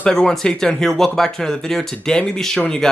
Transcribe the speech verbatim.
What's up everyone, Takedown here. Welcome back to another video. Today I'm going to be showing you guys